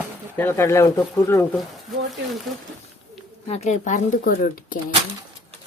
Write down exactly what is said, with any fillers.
ನೆಲಕಡಲೆ ಉಂಟು, ಕುರ್ಲು ಉಂಟು, ಬೋಟಿ ಉಂಟು. ಮಕ್ಕಳಿಗೆ ಪರಂದು ಕೊರೊಟ್ಟಿಗೆ